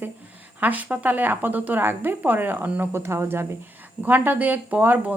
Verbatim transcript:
হাসপাতালে আপাতত রাখবে, পরে অন্য কোথাও যাবে। ঘন্টা দুয়েক পর